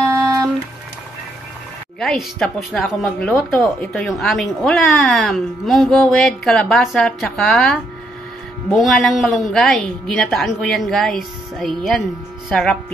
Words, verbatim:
Um, guys, tapos na ako magluto. Ito yung aming ulam. Munggo with kalabasa tsaka bunga ng malunggay. Ginataan ko yan guys. Ayan. Sarap